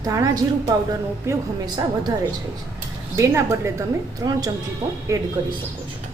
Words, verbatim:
ધાણા જીરું પાવડરનો ઉપયોગ હંમેશા વધારે થાય છે. બેના બદલે તમે ત્રણ ચમચી પણ એડ કરી શકો છો.